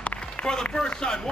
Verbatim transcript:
for the first time.